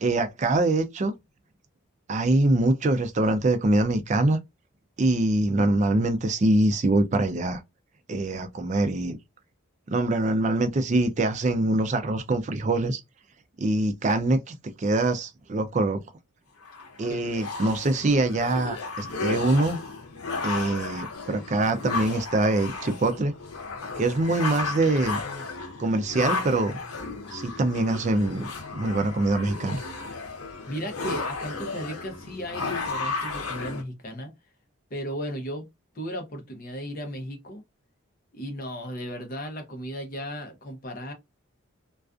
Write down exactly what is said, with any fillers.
Eh, acá, de hecho, hay muchos restaurantes de comida mexicana y normalmente sí, sí voy para allá eh, a comer y, no, hombre, normalmente sí te hacen unos arroz con frijoles y carne que te quedas loco, loco. Eh, no sé si allá esté uno, eh, pero acá también está el chipotle, que es muy más de comercial, pero sí también hacen muy buena comida mexicana. Mira que acá en Costa Rica sí hay restaurantes de comida mexicana, pero bueno, yo tuve la oportunidad de ir a México y no, de verdad la comida ya comparada